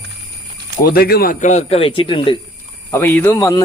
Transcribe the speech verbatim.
കൊതുക് മക്കളൊക്കെ വെച്ചിട്ടുണ്ട്. അപ്പൊ ഇതും വന്ന്